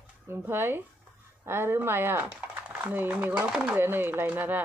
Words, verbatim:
ओमफ्राय आरो माया नै मेगनाव फोनग्राया नै लाइनारा